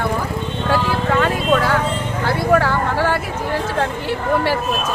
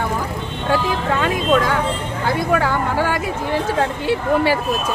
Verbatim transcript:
ప్రతి ప్రాణి కూడా అవి కూడా మనలాగే జీవించడానికి భూమి మీదకి వచ్చాయి.